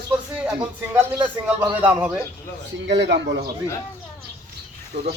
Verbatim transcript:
করছি, এখন সিঙ্গেল নিলে সিঙ্গেল ভাবে দাম হবে, সিঙ্গেলে দাম বলা হবে। তো